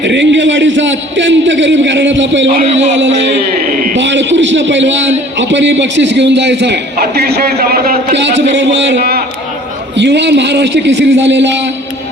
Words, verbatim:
रेंगेवाडीचा अत्यंत गरीब घराण्यातला पैलवान झालेला आहे बाळकृष्ण पैलवान. आपणही बक्षीस घेऊन जायचं आहे. त्याचबरोबर युवा महाराष्ट्र केसरी झालेला